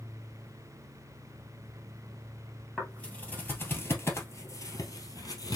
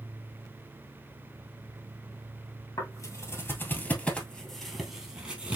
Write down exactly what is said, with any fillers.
(no speech)